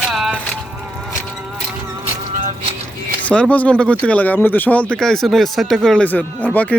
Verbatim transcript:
চার পাঁচ ঘন্টা করতে গেল, আপনি তো সকাল থেকে আইসেন, সাতটা করে লাইছেন আর বাকি